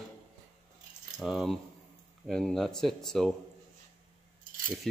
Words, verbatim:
um, and that's it. So if you